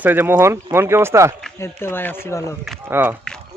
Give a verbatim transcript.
এই যে মোহন, মোহন কি অবস্থা? এই তো ভাই আছি ভালো। ও